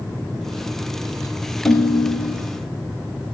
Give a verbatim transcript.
(no speech)